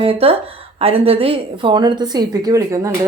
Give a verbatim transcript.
സമയത്ത് അരുന്ധതി ഫോണെടുത്ത് സി പിക്ക് വിളിക്കുന്നുണ്ട്.